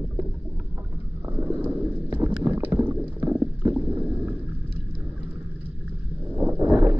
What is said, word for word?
(no speech)